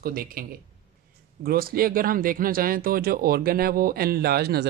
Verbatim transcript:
को देखेंगे। ग्रोसली अगर हम देखना चाहें तो जो ऑर्गन है वो एनलार्ज नज़र